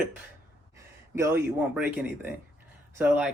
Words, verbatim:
go, you won't break anything. So like